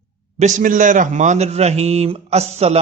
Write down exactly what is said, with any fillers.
बिस्मिल्लाहिर्रहमानिर्रहीम। अस्सलाम